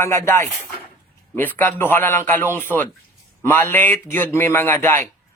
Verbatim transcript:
mga day. Miskag duha na lang kalungsod. Malate gyud mi mga day.